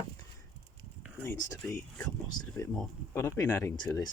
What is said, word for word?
needs to be composted a bit more, but I've been adding to this